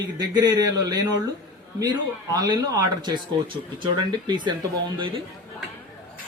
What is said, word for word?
మీకు దగ్గర ఏరియాలో లేనోళ్ళు మీరు ఆన్లైన్ లో ఆర్డర్ చేసుకోవచ్చు. చూడండి పీస్ ఎంత బాగుందో ఇది.